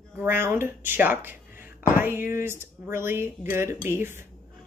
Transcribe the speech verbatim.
ground chuck. I used really good beef.